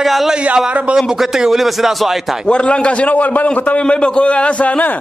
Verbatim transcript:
dagaal iyo abaar badan buu ka tagay waliba sidaas oo ay tahay war lankaasina wal badan ku tabay mayba koogaada saana